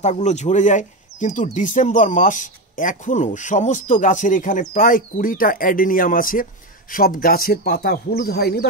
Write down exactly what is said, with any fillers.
পাতাগুলো ঝরে যায়। কিন্তু ডিসেম্বর মাস এখনও সমস্ত গাছের এখানে প্রায় কুড়িটা অ্যাডেনিয়াম আছে, সব গাছের পাতা হলুদ হয়নি বা